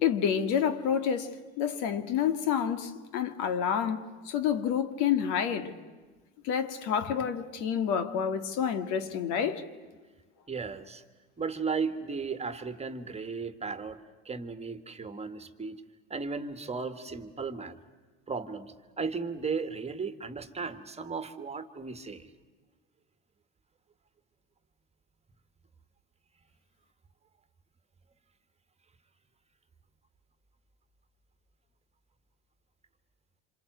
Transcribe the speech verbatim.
If danger approaches, the sentinel sounds an alarm so the group can hide. Let's talk about the teamwork. Wow, it's so interesting, right? Yes, birds like the African grey parrot can mimic human speech and even solve simple math problems. I think they really understand some of what we say.